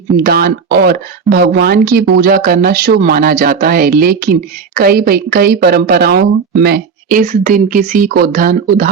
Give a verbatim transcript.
दान और भगवान की पूजा करना शुभ माना जाता है, लेकिन कई कई परंपराओं में इस दिन किसी को धन उधार